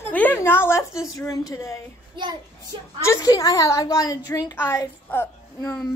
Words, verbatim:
We have not left this room today. Yeah. Just kidding. I have. I've gotten a drink. I've uh, um.